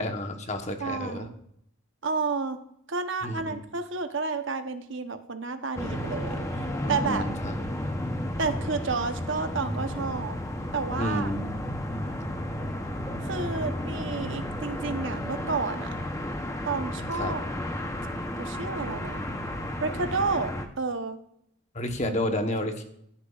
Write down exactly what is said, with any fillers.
เออชอบเสื้อใช่แคร์เออเออก็น่าอืมอันนั้นก็คือก็เลยกลายเป็นทีมแบบคนหน้าตาดีไปเลยแต่แบบใช่แต่คือจอร์จก็ตองก็ชอบแต่ว่าอืมคือมีอีกจริงๆอ่ะเมื่อก่อนอ่ะตองชอบครับชื่ออะไรนะริคาร์โดเออริค a าโดดานิเอลริ